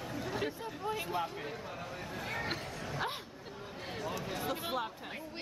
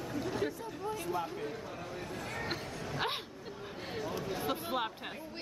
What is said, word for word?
Slap it. The slap test.